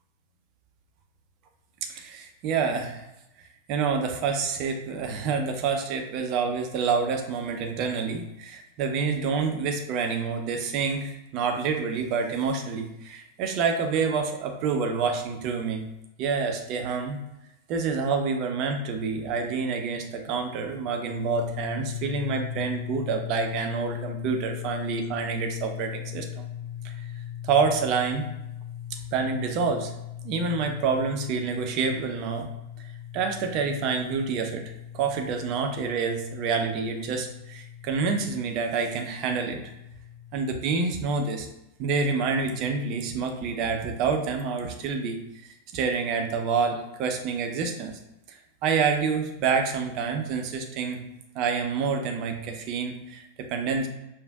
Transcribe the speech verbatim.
Yeah, you know, the first sip, the first sip is always the loudest moment internally. The beans don't whisper anymore, they sing, not literally but emotionally. It's like a wave of approval washing through me. Yes, they hum. This is how we were meant to be. I lean against the counter, mug in both hands, feeling my brain boot up like an old computer finally finding its operating system. Thoughts align, panic dissolves. Even my problems feel negotiable now. That's the terrifying beauty of it. Coffee does not erase reality, it just convinces me that I can handle it. And the beans know this. They remind me gently, smugly, that without them I would still be staring at the wall, questioning existence. I argue back sometimes, insisting I am more than my caffeine dependence.